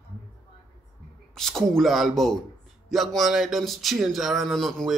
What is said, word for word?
school all about. You go on like them stranger and nothing way